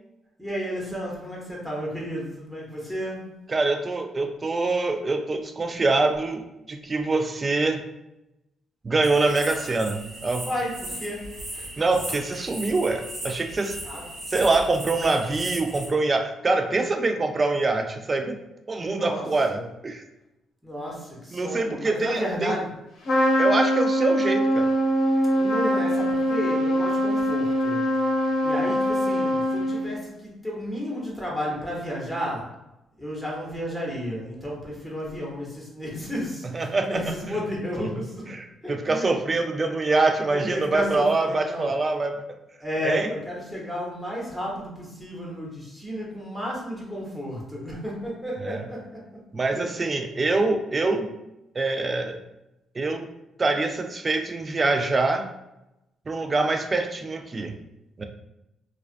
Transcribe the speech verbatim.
E aí, Alessandro, como é que você tá, meu querido? Tudo bem com você? Cara, eu tô, eu tô, eu tô desconfiado de que você ganhou na Mega Sena. Ah, Uai, por quê? não, porque você sumiu, ué. Achei que você, Ah, sei lá, comprou um navio, comprou um iate. Cara, pensa bem em comprar um iate, sair o mundo nossa, afora. nossa, que Não sei sonho. porque Mas na tem, tem. verdade, Eu acho que é o seu jeito, cara. não é, sabe por quê? Eu gosto de conforto. E aí, tipo assim, se eu tivesse que ter o mínimo de trabalho para viajar, eu já não viajaria. Então eu prefiro um avião nesses, nesses, nesses modelos. Você ficar sofrendo dentro do iate, Do que imagina, vai ficar pra lá, bate pra sofrendo. lá, vai. pra- É, eu Hein? quero chegar o mais rápido possível no meu destino e com o máximo de conforto. É. Mas assim, eu, eu, é, eu estaria satisfeito em viajar para um lugar mais pertinho aqui.